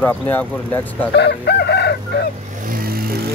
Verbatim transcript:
अपने आप को रिलैक्स कर रहे हैं।